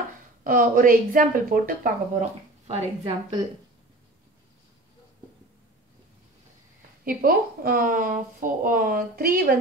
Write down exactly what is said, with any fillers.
ஒரு எக்ஸாம்பிள் போட்டு பார்க்க போகிறோம். ஃபார் எக்ஸாம்பிள் இப்போது ஃபோ த்ரீ வந்து